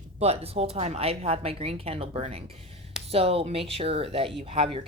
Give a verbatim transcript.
But this whole time I've had my green candle burning. So make sure that you have your